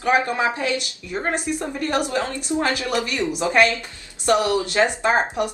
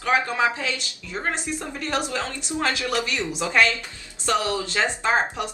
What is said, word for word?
like on my page, you're gonna see some videos with only two hundred views, okay? So just start posting